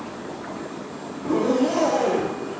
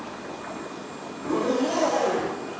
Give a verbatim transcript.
(no speech)